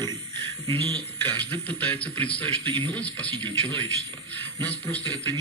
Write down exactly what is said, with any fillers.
Но каждый пытается представить, что именно он спаситель человечества. У нас просто это не